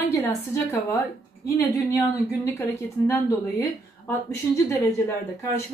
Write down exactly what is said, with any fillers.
Gelen sıcak hava yine dünyanın günlük hareketinden dolayı altmışıncı derecelerde karşılaşıyor.